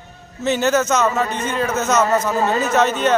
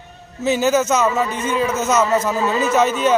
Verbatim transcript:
महीने के हिसाब नाल डी सी रेट के हिसाब नाल सानूं मिलनी चाहिए है।